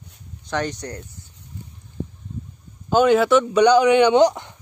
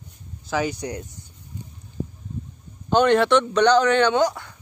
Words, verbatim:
sizes. Oh, ni hatod balaon na mo.